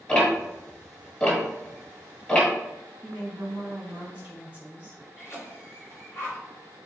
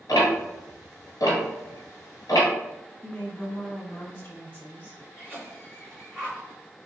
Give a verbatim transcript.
He made no more advanced remixes.